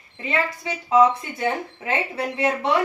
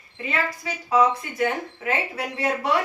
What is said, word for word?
reacts with oxygen, right? When we are burning